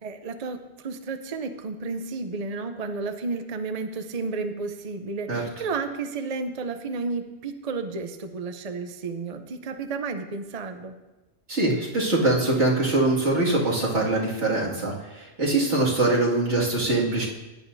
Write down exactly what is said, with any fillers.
Eh, la tua frustrazione è comprensibile, no? Quando alla fine il cambiamento sembra impossibile, Certo. però anche se lento, alla fine ogni piccolo gesto può lasciare il segno. Ti capita mai di pensarlo? Sì, spesso penso che anche solo un sorriso possa fare la differenza. Esistono storie dove un gesto semplice